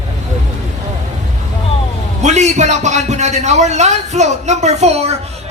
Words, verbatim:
Muli palakpakan po natin our land float number four.